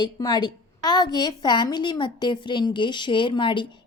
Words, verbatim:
Like ಮಾಡಿ, ಹಾಗೆ family ಮತ್ತು ಫ್ರೆಂಡ್ಗೆ ಶೇರ್ ಮಾಡಿ.